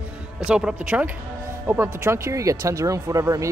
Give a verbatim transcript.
Let's open up the trunk. Open up the trunk here. You get tons of room for whatever it means.